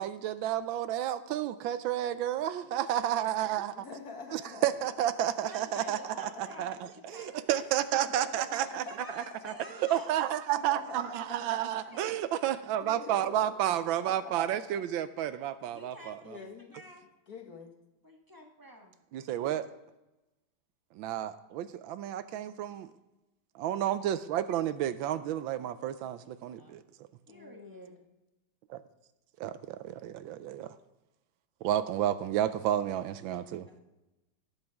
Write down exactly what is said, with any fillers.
You just download the app too, country ass girl. my fault, my fault, bro, my fault. That shit was just funny. My fault, my fault. Yeah, giggling. Where you came from? You say what? Nah, what you, I mean, I came from, I don't know, I'm just swiping on this bit, because I'm doing like my first time slick on this bit, so. Yeah, yeah, yeah, yeah, yeah, yeah, yeah. Welcome, welcome. Y'all can follow me on Instagram too.